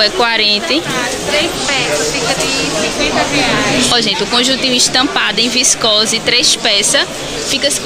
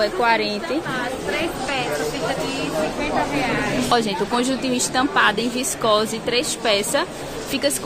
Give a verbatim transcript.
É quarenta, hein? Três peças, fica de cinquenta reais. Ó, gente, o conjuntinho estampado em viscose, três peças, fica